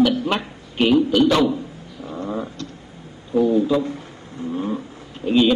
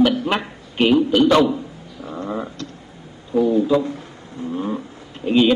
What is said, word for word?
bịt mắt kiểu tử tu, đó. Thu thúc, ừ. Để ghi